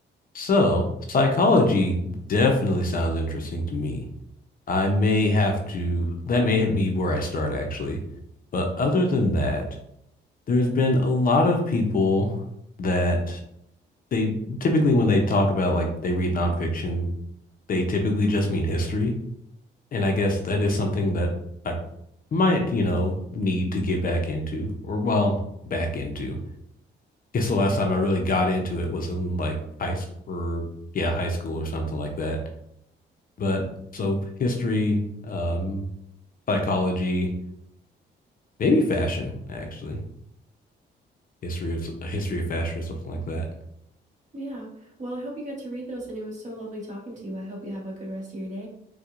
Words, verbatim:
So, psychology definitely sounds interesting to me. I may have to, that may be where I start actually. But other than that, there's been a lot of people that they typically, when they talk about like they read nonfiction, they typically just mean history. And I guess that is something that I might, you know, need to get back into, or well, back into. Guess the last time I really got into it was in like high s- or yeah, high school or something like that. But so history, um, psychology, maybe fashion actually, history of history of fashion or something like that. Yeah. Well, I hope you get to read those, and it was so lovely talking to you. I hope you have a good rest of your day.